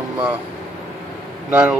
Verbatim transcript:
uh, nine eleven.